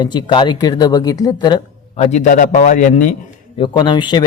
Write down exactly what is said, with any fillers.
त्यांची कारकीर्द बघितले तर अजितदादा पवार यांनी एकोणीसशे